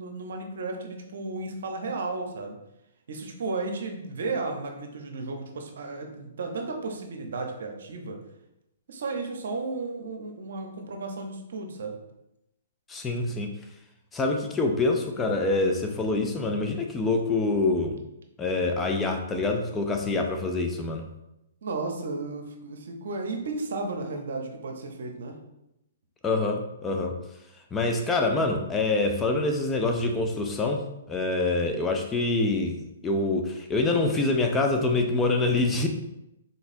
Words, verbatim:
no Minecraft ali, tipo, em escala real, sabe? Isso, tipo, a gente vê a magnitude do jogo, tipo, tanta possibilidade criativa, é só isso, só um- um- uma comprovação disso tudo, sabe? Sim, sim. Sabe o que que eu penso, cara? É, você falou isso, mano. Imagina que louco é, a I A, tá ligado? Se colocasse I A pra fazer isso, mano. Nossa, eu f- fico, é impensável na realidade o que pode ser feito, né? Aham, aham. Mas, cara, mano, é, falando nesses negócios de construção, é, eu acho que eu, eu ainda não fiz a minha casa, eu tô meio que morando ali de,